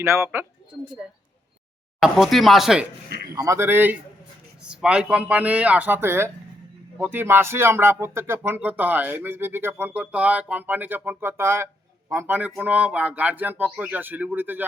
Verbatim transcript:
কি নাম আপনার? প্রতি মাসে আমাদের এই স্পাই কোম্পানি আসাতে প্রতি মাসেই আমরা প্রত্যেককে ফোন করতে হয়, এমএসবিবিকে ফোন করতে হয়, কোম্পানিকে ফোন করতে হয়। কোম্পানির কোনো গার্জিয়ান পক্ষ যা শিলিগুড়িতে